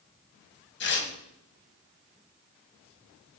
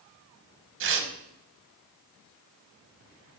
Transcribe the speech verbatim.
(no speech)